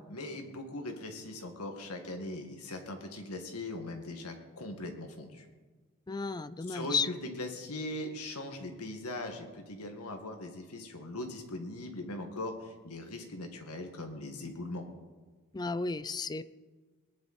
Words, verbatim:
mais beaucoup rétrécissent encore chaque année et certains petits glaciers ont même déjà complètement fondu. Ah, Ce dommage. recul des glaciers change les paysages et peut également avoir des effets sur l'eau disponible et même encore les risques naturels comme les éboulements. Ah oui, c'est